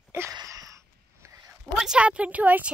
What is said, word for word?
What's happened to our